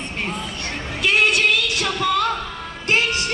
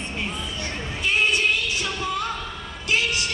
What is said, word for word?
Geleceğin şafağı